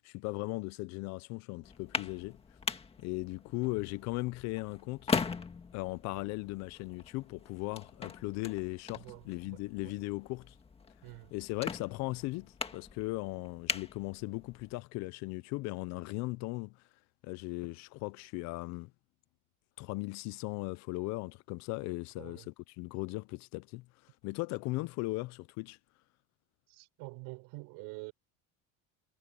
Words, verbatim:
je suis pas vraiment de cette génération, je suis un petit peu plus âgé. Et du coup, euh, j'ai quand même créé un compte euh, en parallèle de ma chaîne YouTube pour pouvoir uploader les shorts, les, vidé- les vidéos courtes. Et c'est vrai que ça prend assez vite parce que en- je l'ai commencé beaucoup plus tard que la chaîne YouTube et en un rien de temps, là, j'ai, je crois que je suis à hum, trois mille six cents euh, followers, un truc comme ça, et ça, Ouais. ça continue de grandir petit à petit. Mais toi, t'as combien de followers sur Twitch? C'est pas beaucoup. Euh,